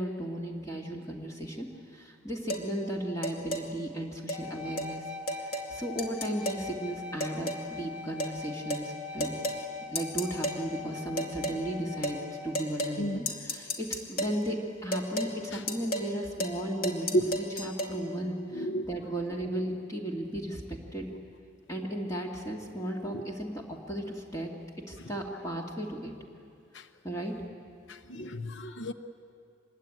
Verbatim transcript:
tone in casual conversation. They signal the reliability and social awareness. So over time, these signals add up. Deep conversations and like don't happen because someone suddenly decides to be vulnerable. It's when they happen. It's happening when there are small moments which have proven that vulnerability will be respected. And in that sense, small talk isn't the opposite of death. It's the pathway to it. Right?